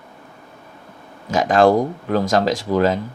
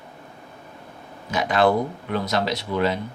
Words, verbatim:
Nggak tahu, belum sampai sebulan.